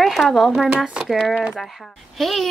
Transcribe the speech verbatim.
I have all of my mascaras. I have. Hey!